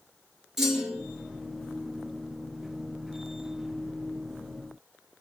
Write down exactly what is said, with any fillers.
(no speech)